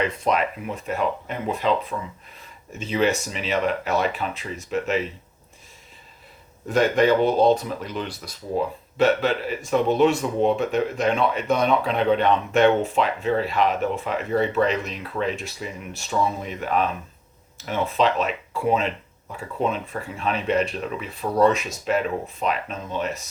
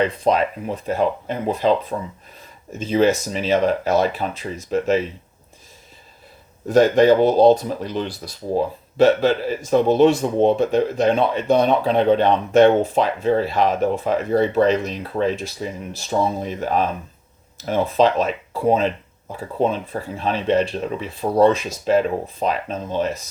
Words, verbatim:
fight, and with the help and with help from the U S and many other allied countries, but they they they will ultimately lose this war. But but so they will lose the war, but they they're not they're not going to go down. They will fight very hard. They will fight very bravely and courageously and strongly. Um, and they'll fight like cornered, like a cornered freaking honey badger. It'll be a ferocious battle fight, nonetheless.